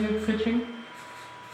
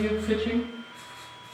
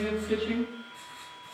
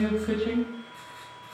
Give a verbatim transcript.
Fishing.